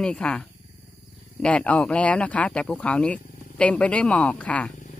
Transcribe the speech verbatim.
นี่ค่ะแดดออกแล้วนะคะแต่ภูเขานี้เต็มไปด้วยหมอกค่ะ